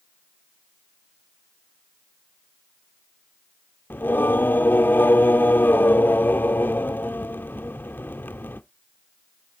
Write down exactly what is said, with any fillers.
(no speech)